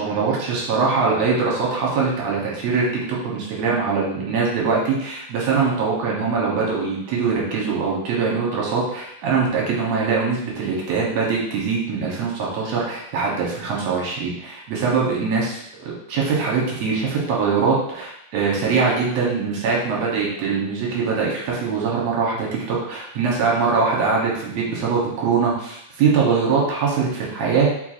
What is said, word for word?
ما دوّرتش الصراحة على أي دراسات حصلت على تأثير التيك توك والإنستجرام على الناس دلوقتي، بس أنا متوقع إن هُم لو بدأوا يبتدوا يركّزوا أو يبتدوا يعملوا دراسات، أنا متأكد إن هُم هيلاقوا نسبة الاكتئاب بدأت تزيد من ألفين وتسعتاشر لحد ألفين وخمسة وعشرين، بسبب الناس شافت حاجات كتير، شافت تغيرات آآ سريعة جدًا من ساعة ما بدأت الموسيقي بدأ يختفي وظهر مرّة واحدة تيك توك، الناس قع مرّة واحدة قعدت في البيت بسبب الكورونا، في تغيرات حصلت في الحياة